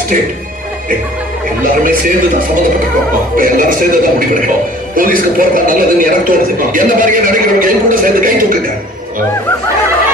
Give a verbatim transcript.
எல்லாருமே சேர்ந்து தான் சம்மந்தப்பட்டிருக்கோம். எல்லாரும் சேர்ந்து தான் முடிவெடுப்போம். போலீஸ்க்கு போறதா நல்லதுன்னு எனக்கு தோணுது. என்ன மாதிரி நினைக்கிறவங்க என் கூட சேர்ந்து கை தூக்குங்க.